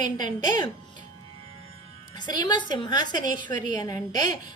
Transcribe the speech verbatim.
ఏంటంటే శ్రీమత్ సింహాసనేశ్వరి అని అంటే